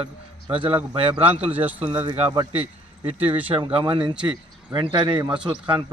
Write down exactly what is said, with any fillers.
ప్రజలకు భయభ్రాంతులు చేస్తున్నది. కాబట్టి ఇట్టి విషయం గమనించి వెంటనే మసూద్ ఖాన్